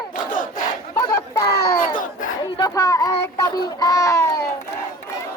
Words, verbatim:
পদত্যাগ এই দফা এক দাবি এক।